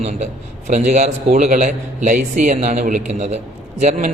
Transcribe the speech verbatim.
ണ്ട്. ഫ്രഞ്ചുകാർ സ്കൂളുകളെ ലൈസി എന്നാണ് വിളിക്കുന്നത്. ജർമ്മൻ